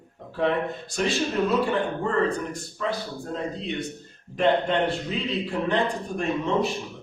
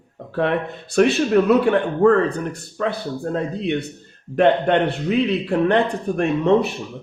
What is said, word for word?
Okay? So you should be looking at words and expressions and ideas that, that is really connected to the emotion